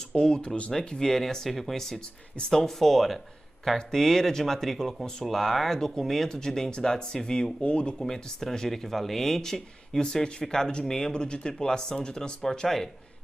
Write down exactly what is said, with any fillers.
outros, né, que vierem a ser reconhecidos. Estão fora carteira de matrícula consular, documento de identidade civil ou documento estrangeiro equivalente e o certificado de membro de tripulação de transporte aéreo.